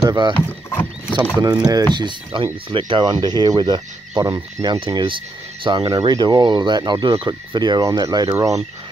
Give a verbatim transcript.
Ever something in there. She's, I think it's let go under here where the bottom mounting is. So I'm going to redo all of that, and I'll do a quick video on that later on.